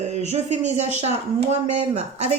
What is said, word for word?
je fais mes achats moi-même avec